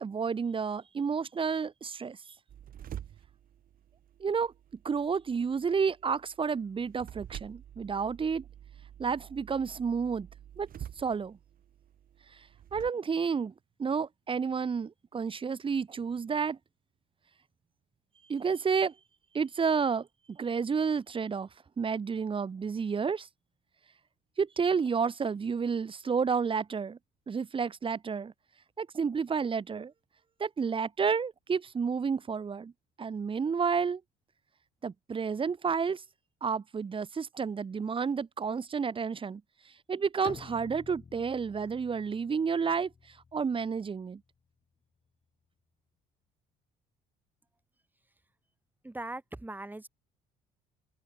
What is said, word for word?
avoiding the emotional stress. You know, growth usually asks for a bit of friction. Without it, life becomes smooth but shallow. I don't think no anyone consciously choose that. You can say it's a gradual trade-off made during a busy years. You tell yourself you will slow down later, reflex later, like simplify later. That latter keeps moving forward. And meanwhile, the present files up with the system that demand that constant attention. It becomes harder to tell whether you are living your life or managing it. That manage